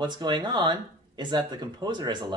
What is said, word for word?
What's going on is that the composer has elected